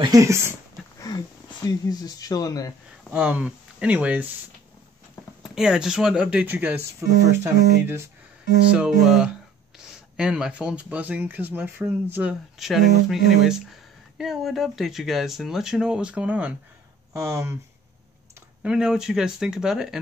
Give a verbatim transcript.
He's, see, he's just chilling there. Um, anyways, yeah, I just wanted to update you guys for the first time in ages. So, uh, and my phone's buzzing because my friend's uh, chatting with me. Anyways, yeah, I wanted to update you guys and let you know what was going on. Um, let me know what you guys think about it. And